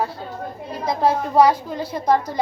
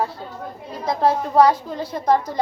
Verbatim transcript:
পিতাটা একটু বয়স করলে সে তো আর চলে